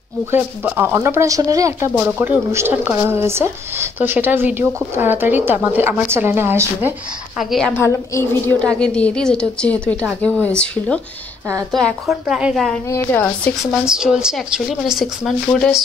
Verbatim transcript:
মুখে অন্নপ্রাশনেরই একটা বড় করে অনুষ্ঠান করা হয়েছে, তো সেটার ভিডিও খুব তাড়াতাড়ি আমাদের আমার চ্যানেলে আসবে। আগে আমি ভাবলাম এই ভিডিওটা আগে দিয়ে দিই, যেটা যেহেতু এটা আগে হয়েছিল। তো এখন প্রায় রায়ানের সিক্স মান্থস চলছে, অ্যাকচুয়ালি মানে সিক্স মান্থ টু ডেজ